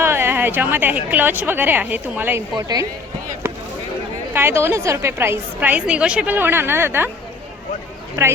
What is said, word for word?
ह्याच्यामध्ये आहे क्लच वगैरे आहे तुम्हाला इम्पॉर्टंट. काय दोन हजार रुपये प्राईस. प्राईस निगोशिएबल होणार ना दादा? प्राईस